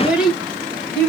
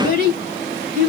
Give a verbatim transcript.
Ready?